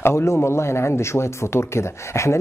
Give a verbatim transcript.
اقول لهم والله انا عندي شويه فطور كده، احنا